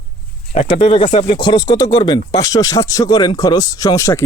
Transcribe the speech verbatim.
একটা পেঁপে গাছে আপনি খরচ কত করবেন? পাঁচশো সাতশো করেন খরচ, সমস্যা কি?